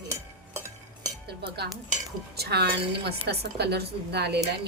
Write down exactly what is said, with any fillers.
तर बघा खूप छान मस्त असा कलर सुद्धा आलेला आहे.